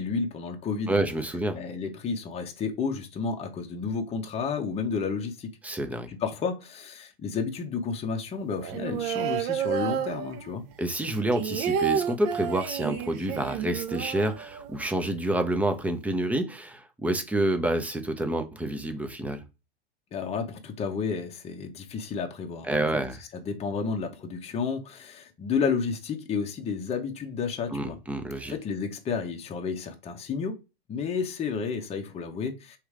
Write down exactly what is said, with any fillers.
L'huile pendant le covid, Ouais, je me souviens. eh, les prix, ils sont restés hauts justement à cause de nouveaux contrats ou même de la logistique. C'est dingue. Puis parfois, les habitudes de consommation, bah, au final, elles changent aussi sur le long terme, hein, tu vois? Et si je voulais anticiper, est-ce qu'on peut prévoir si un produit va rester cher ou changer durablement après une pénurie? Ou est-ce que, bah, c'est totalement imprévisible au final? Et alors là, pour tout avouer, eh, c'est difficile à prévoir, Eh hein, tu vois? ouais. Parce que ça dépend vraiment de la production, de la logistique et aussi des habitudes d'achat, tu Mmh, vois? mmh, En fait, logique. les experts, ils surveillent certains signaux, mais c'est vrai, et ça, il faut l'avouer,